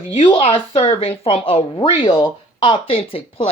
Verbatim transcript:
You are serving from a real, authentic place.